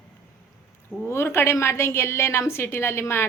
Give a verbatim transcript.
ಊರ ಕಡೆ ಮಾಡ್ದಂಗೆ ಎಲ್ಲೇ ನಮ್ಮ ಸಿಟಿನಲ್ಲಿ ಮಾಡಿ